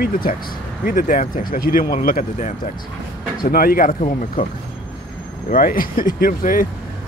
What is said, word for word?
Read the text. Read the damn text, because you didn't want to look at the damn text. So now you got to come home and cook. Right? You know what I'm saying?